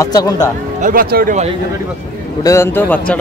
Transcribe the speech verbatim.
বাচ্চা কোনটা? ভাই বাচ্চা ওইটা ভাই, এই যে বেডি বাচ্চা। ওটা দেন তো বাচ্চাটা।